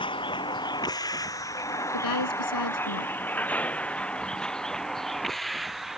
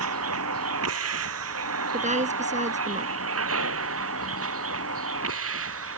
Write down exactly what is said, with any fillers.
But that is besides the mark.